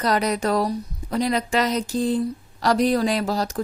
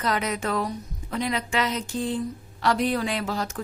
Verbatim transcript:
खा रहे तो उन्हें लगता है कि अभी उन्हें बहुत कुछ